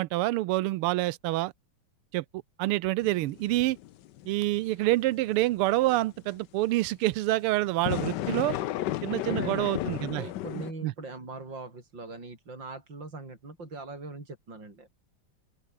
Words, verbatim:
అంటావా? నువ్వు బౌలింగ్ బాలేస్తావా? చెప్పు అనేటువంటిది జరిగింది. ఇది ఈ ఇక్కడేంటంటే ఇక్కడేం గొడవ అంత పెద్ద పోలీస్ కేస్ దాకా వెళ్ళదు. వాళ్ళ వృత్తిలో చిన్న చిన్న గొడవ అవుతుంది అంటే కదా! కొన్ని ఇప్పుడు ఎంఆర్ఓ ఆఫీస్‌లో గాని, ఈటిలోని ఆటిల్లో సంఘటనలు కొద్దిగా అలా వివరించి చెప్తున్నానండి.